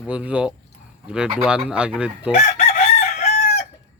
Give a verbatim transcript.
Bunso, grade one, ah, grade two.